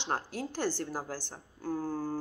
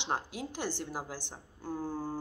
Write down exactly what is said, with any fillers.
intenzywna weza.